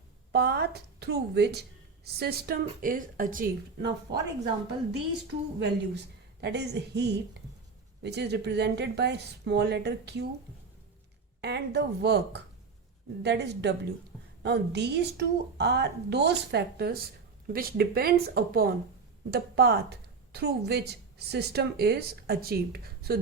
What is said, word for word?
path through which system is achieved. Now for example, these two values, that is heat, which is represented by small letter q, and the work, that is W. Now these two are those factors which depends upon the path through which system is achieved. So